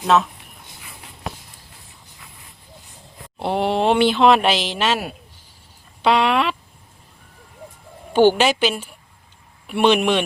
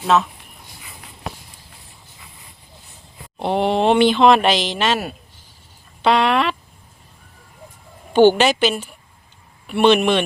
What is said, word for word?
เนาะโอ้มีฮอดไอ้นั่นป๊าดปลูกได้เป็นหมื่นหมื่น